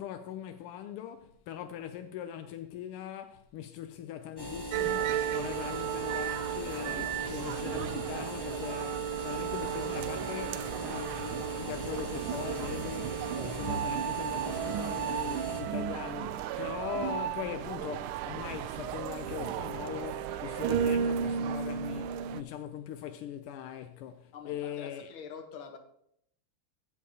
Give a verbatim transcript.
ancora come quando, però per esempio l'Argentina mi stuzzica tantissimo, vorrei veramente andarci e conoscere l'Italia, perché veramente mi sembra che da quello che so sono veramente tantissimi italiani, però poi appunto ormai facendo anche il suo tempo possono avermi, diciamo, con più facilità, ecco. No, ma e... adesso che hai rotto la